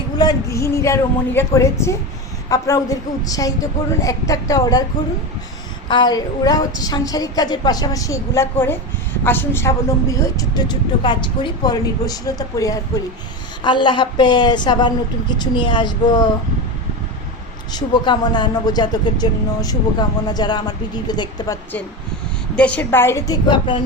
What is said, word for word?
এগুলো গৃহিণীরা রমণীরা করেছে, আপনারা ওদেরকে উৎসাহিত করুন, একটা একটা অর্ডার করুন। আর ওরা হচ্ছে সাংসারিক কাজের পাশাপাশি এগুলা করে। আসুন স্বাবলম্বী হই, ছোট্ট ছোট্ট কাজ করি, পরনির্ভরশীলতা পরিহার করি। আল্লাহ হাফেজ। আবার নতুন কিছু নিয়ে আসবো। শুভকামনা নবজাতকের জন্য, শুভকামনা যারা আমার ভিডিওটা দেখতে পাচ্ছেন। দেশের বাইরে থেকেও আপনারা